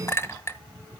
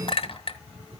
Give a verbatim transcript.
(no speech)